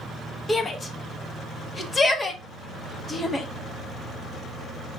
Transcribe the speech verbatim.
Damn it! Damn it! Damn it!